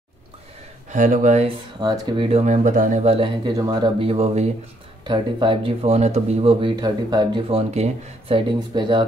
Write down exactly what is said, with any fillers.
hello guys, आज के video में हम बताने वाले हैं कि जो हमारा Vivo V thirty five G phone है तो Vivo V thirty five G phone की सेटिंग्स पे जा